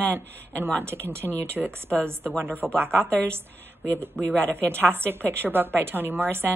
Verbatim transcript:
and want to continue to expose the wonderful Black authors. We have, we read a fantastic picture book by Toni Morrison.